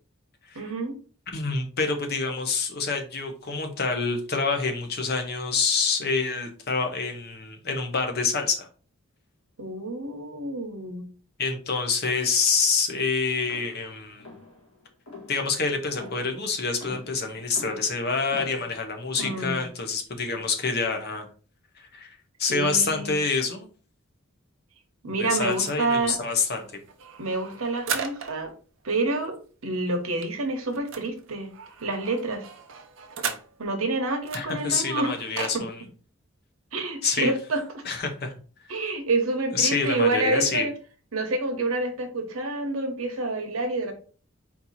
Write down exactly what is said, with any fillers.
Ujú. Mm, Pero pues digamos, o sea, yo como tal trabajé muchos años eh, traba- en, en un bar de salsa. Uh, Entonces, eh, digamos que ahí le empecé a coger el gusto, ya después empecé a administrar ese bar y a manejar la música, mm, entonces pues digamos que ya sé bastante sí. de eso, de Mira, me salsa y me gusta gusta, bastante. me gusta la salsa, pero lo que dicen es súper triste. Las letras. No tiene nada que ver con el Sí, la ritmo, mayoría son, sí, ¿cierto? Es súper sí, triste. la Igual a mayoría veces, sí. no sé, como que uno la está escuchando, empieza a bailar y de repente